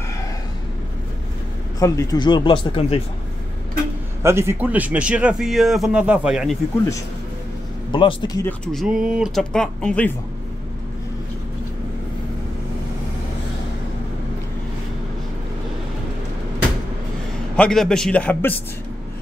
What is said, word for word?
خلي توجور بلاصتك نظيفه. هذه في كلش، ماشي غير في في النظافه، يعني في كلش بلاصتك يليق توجور تبقى نظيفه. هكذا باش الا حبست